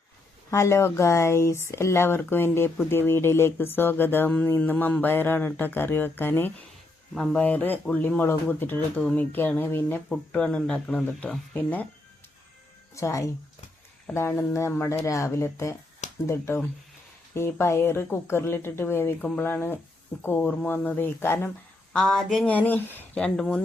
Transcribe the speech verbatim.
Hello guys, എല്ലാവർക്കും എൻ്റെ പുതിയ വീഡിയോയിലേക്ക് സ്വാഗതം. ഇന്ന് മമ്പയറാണ് കേട്ടോ കറി വെക്കാൻ. മമ്പയർ ഉള്ളിയും മുളകും കുത്തിയിട്ടൊരു തൂമിക്കാണ്. പിന്നെ പുട്ടുമാണ് ഉണ്ടാക്കുന്നത് കേട്ടോ. പിന്നെ ചായ. അതാണിന്ന് നമ്മുടെ രാവിലത്തെ ഇത് കേട്ടോ. ഈ പയർ കുക്കറിലിട്ടിട്ട് വേവിക്കുമ്പോഴാണ് ഓർമ്മ വന്നത്. കാരണം ആദ്യം ഞാൻ രണ്ട് മൂന്ന്